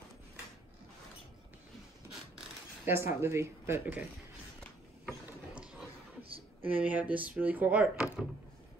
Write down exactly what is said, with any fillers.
That's not Livy, but okay. And then we have this really cool art.